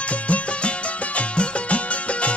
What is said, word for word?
(no speech)